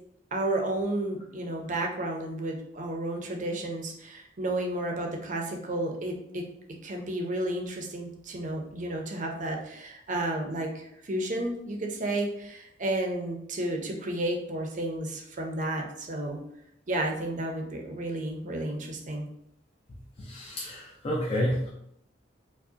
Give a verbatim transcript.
our own, you know, background and with our own traditions, knowing more about the classical, it it, it can be really interesting to know, you know, to have that uh, like fusion, you could say, and to to create more things from that. So yeah, I think that would be really really interesting. Okay.